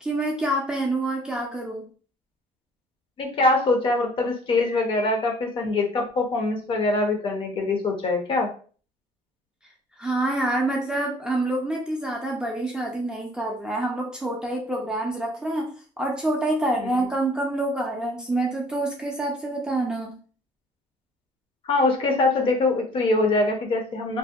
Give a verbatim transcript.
कि मैं क्या पहनूं और क्या करूं। ने क्या सोचा है, मतलब स्टेज वगैरह का, फिर संगीत का परफॉर्मेंस वगैरह भी करने के लिए सोचा है क्या? हाँ यार, मतलब हम लोग ना इतनी ज्यादा बड़ी शादी नहीं कर रहे हैं, हम लोग छोटा ही प्रोग्राम्स रख रहे हैं और छोटा ही कर रहे हैं, हम्म। कम कम लोग आ रहे हैं उसमें, तो तो उसके हिसाब से बताना। हाँ, उसके हिसाब से देखो, एक तो ये हो जाएगा, फिर जैसे हम ना